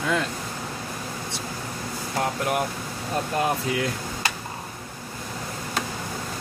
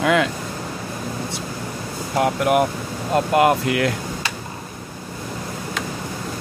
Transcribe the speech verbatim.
Alright, let's pop it off up off here.